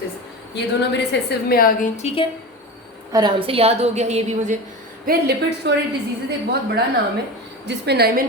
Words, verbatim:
ये दोनों भी रिसेसिव में आ गए, ठीक है, आराम से याद हो गया ये भी मुझे। फिर लिपिड स्टोरेज डिजीज़ एक बहुत बड़ा नाम है जिसमें नाइमिन